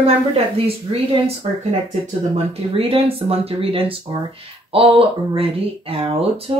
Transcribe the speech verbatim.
Remember that these readings are connected to the monthly readings. The monthly readings are already out.